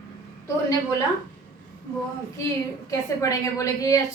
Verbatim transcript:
तो उन्हें बोला वो कि कैसे पढ़ेंगे, बोले कि